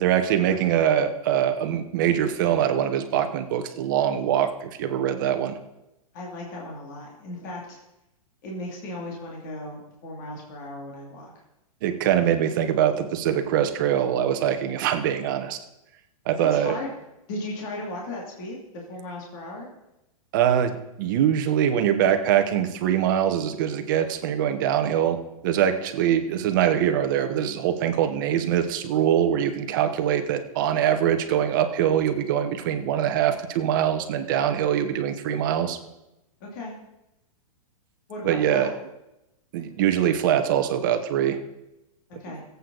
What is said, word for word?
They're actually making a, a, a major film out of one of his Bachman books, The Long Walk, if you ever read that one. I like that one a lot. In fact, it makes me always want to go four miles per hour when I walk. It kind of made me think about the Pacific Crest Trail while I was hiking, if I'm being honest. I thought it's hard. I, Did you try to walk at that speed, the four miles per hour? Uh, usually when you're backpacking, three miles is as good as it gets when you're going downhill. There's actually, this is neither here nor there, but there's a whole thing called Naismith's rule where you can calculate that on average going uphill, you'll be going between one and a half to two miles, and then downhill, you'll be doing three miles. Okay. What about but yeah, flat? Usually flat's also about three. Okay.